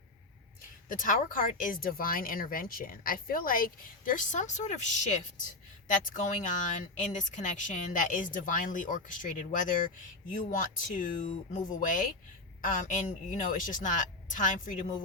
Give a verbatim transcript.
The Tower card is divine intervention. I feel like there's some sort of shift that's going on in this connection that is divinely orchestrated, whether you want to move away um, and, you know, it's just not time for you to move